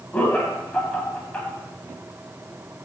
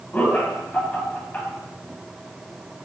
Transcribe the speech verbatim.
(no speech)